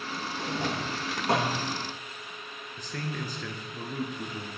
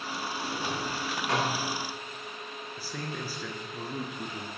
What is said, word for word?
The same instant the loop was removed.